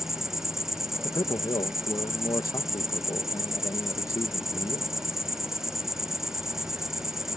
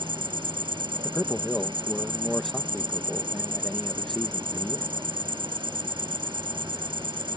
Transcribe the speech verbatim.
The Purple Hills were more softly purple than at any other season of the year.